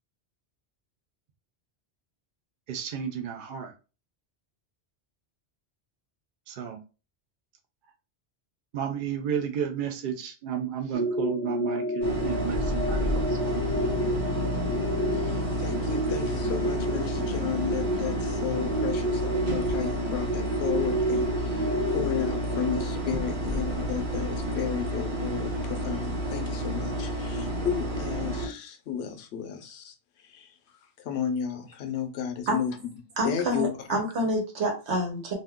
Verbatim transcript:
It's changing our heart. So, Mama E, really good message. I'm, I'm going to close my mic and, and let somebody else. Thank you. Thank you so much, Minister John. That, that's so precious. I love how you brought that forward and poured out from the Spirit. You know, that, that is very, very, very profound. Thank you so much. Who else? Who else? Who else? Come on, y'all. I know God is moving. I'm, I'm there gonna, you are. I'm going to um,